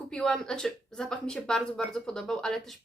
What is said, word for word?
kupiłam, znaczy zapach mi się bardzo, bardzo podobał, ale też